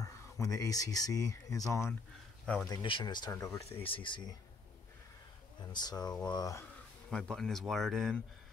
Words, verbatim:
when the A C C is on, uh, when the ignition is turned over to the A C C. And so uh, my button is wired in.